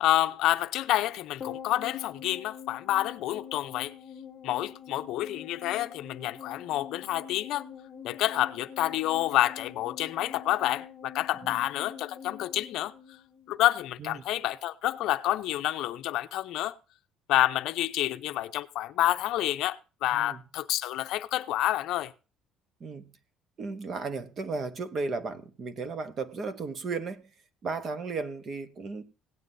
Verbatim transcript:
Ờ, à, và trước đây á thì mình cũng có đến phòng gym á, khoảng ba đến buổi một tuần vậy. Mỗi mỗi buổi thì như thế á thì mình dành khoảng một đến hai tiếng á, để kết hợp giữa cardio và chạy bộ trên máy tập á bạn, và cả tập tạ nữa cho các nhóm cơ chính nữa. Lúc đó thì mình cảm Ừm. thấy bản thân rất là có nhiều năng lượng cho bản thân nữa. Và mình đã duy trì được như vậy trong khoảng ba tháng liền á, và Ừm. thực sự là thấy có kết quả bạn ơi. Ừm, ừm, lạ nhỉ? Tức là trước đây là bạn mình thấy là bạn tập rất là thường xuyên đấy, ba tháng liền thì cũng